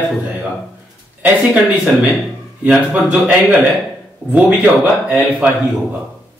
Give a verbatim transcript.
हो जाएगा। ऐसी कंडीशन में यहाँ पर जो एंगल है वो भी क्या होगा, अल्फा ही होगा।